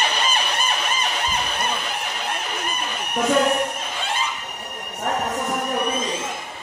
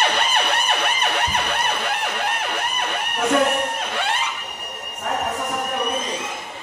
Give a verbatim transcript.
तसेच